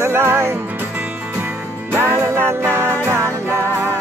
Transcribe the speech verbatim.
line. La la la la la la.